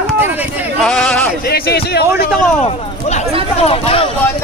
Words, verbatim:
Ah, sige, sige, sige. Ulit ako. Ulit ako.